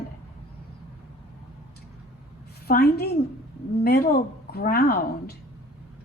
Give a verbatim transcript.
finding middle ground